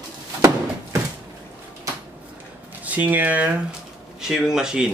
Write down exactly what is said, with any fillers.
Singer shaving machine.